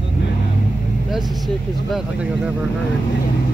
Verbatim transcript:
That's the sickest bet I think I've ever heard.